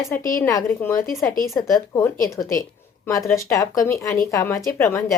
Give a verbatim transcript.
यासाठी नागरिक मदतीसाठी सतत फोन येत होते, मात्र स्टाफ कमी आणि कामाचे प्रमाण